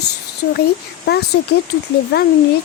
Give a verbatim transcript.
souris parce que toutes les vingt minutes